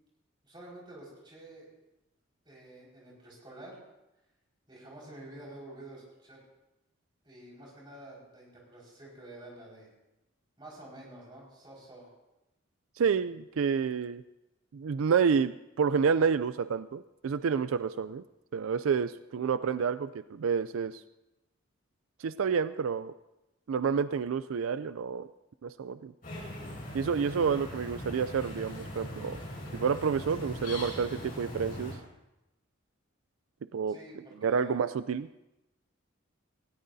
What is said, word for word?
solamente lo escuché eh, en el preescolar y jamás en mi vida lo he volvido a escuchar. Y más que nada la interpretación que le dan, la de más o menos, ¿no? So-so. Sí, que nadie, por lo general nadie lo usa tanto. Eso tiene mucha razón, ¿eh? O sea, a veces uno aprende algo que tal vez es, sí está bien, pero normalmente en el uso diario no, no es tan útil. Y eso, y eso es lo que me gustaría hacer, digamos. Por ejemplo, si fuera profesor, me gustaría marcar ese tipo de diferencias. Tipo, Sí, crear algo porque más útil.